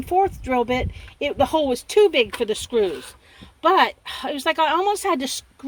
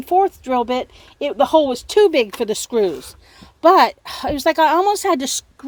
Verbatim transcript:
fourth drill bit, it, the hole was too big for the screws. But it was like I almost had to screw